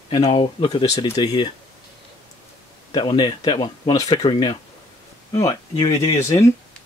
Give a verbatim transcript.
and I'll look at this L E D here. That one there, that one, one is flickering now. Alright, new L E D is in,